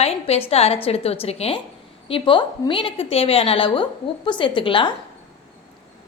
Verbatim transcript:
Fine பேஸ்ட்டை அரைச்சி எடுத்து வச்சுருக்கேன். இப்போது மீனுக்கு தேவையான அளவு உப்பு சேர்த்துக்கலாம்.